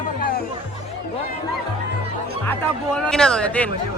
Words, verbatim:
आता बोल